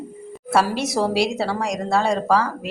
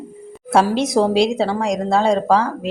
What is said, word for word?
தம்பி சோம்பேறித்தனமா இருந்தாலும் இருப்பான்.